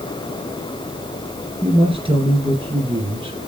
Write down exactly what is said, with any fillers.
You must tell me what you use.